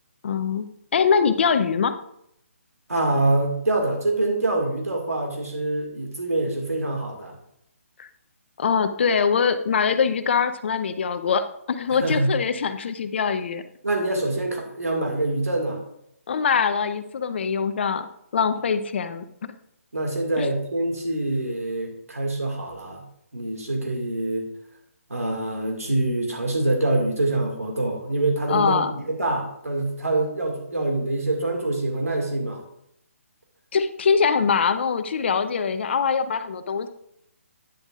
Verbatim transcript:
嗯，哎，那你钓鱼吗？啊，钓的这边钓鱼的话，其实也资源也是非常好的。哦，对，我买了一个鱼竿儿，从来没钓过，我就特别想出去钓鱼。那你要首先考要买个渔证呢。我买了一次都没用上，浪费钱。那现在天气开始好了，你是可以呃去尝试着钓鱼这项活动，因为它的量不太哦，大，但是它要要你的一些专注性和耐性嘛。这听起来很麻烦，我去了解了一下，啊，要买很多东西。